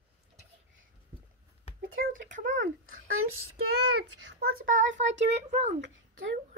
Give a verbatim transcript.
Matilda, come on. I'm scared. What about if I do it wrong? Don't